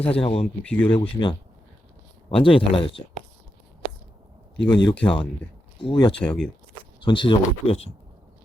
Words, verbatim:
사진하고 비교를 해보시면 완전히 달라졌죠. 이건 이렇게 나왔는데 뿌옇죠. 여기 전체적으로 뿌옇죠.